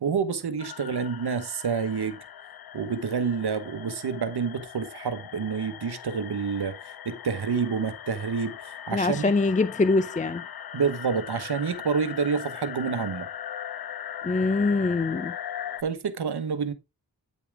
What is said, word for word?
وهو بصير يشتغل عند ناس سايق وبتغلب، وبصير بعدين بدخل في حرب انه يبدي يشتغل بالتهريب وما التهريب عشان عشان يجيب فلوس يعني. بالضبط عشان يكبر ويقدر ياخذ حقه من عمه. امم. فالفكرة انه بن...